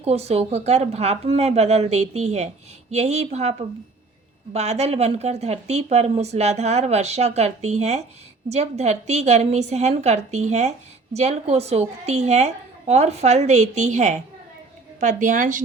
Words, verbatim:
को सोखकर भाप में बदल देती है। यही भाप बादल बनकर धरती पर मूसलाधार वर्षा करती है। जब धरती गर्मी सहन करती है, जल को सोखती है और फल देती है। पद्यांश